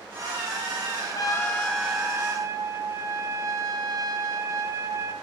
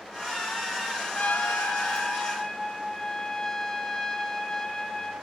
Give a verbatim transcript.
(no speech)